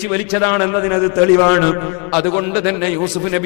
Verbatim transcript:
വലിച്ചതാണെന്നതിനത് തെളിവാണ്. അതുകൊണ്ട് തന്നെ യൂസുഫ് നബി